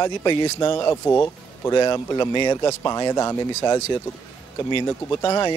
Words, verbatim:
Di país ng A F O, por exemplo, la mayor ka Espanya dami misal siya to kami nagkubutahan.